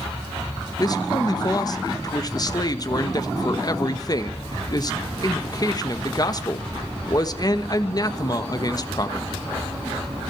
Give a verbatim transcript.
This holy philosophy, to which the slaves were indebted for everything, this invocation of the gospel, was an anathema against property.